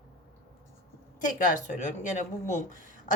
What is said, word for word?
Tekrar söylüyorum. Gene bu mum